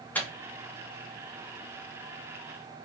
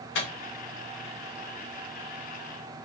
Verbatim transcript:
(no speech)